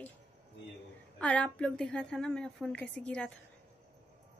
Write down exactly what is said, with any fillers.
और आप लोग देखा था ना मेरा फ़ोन कैसे गिरा था।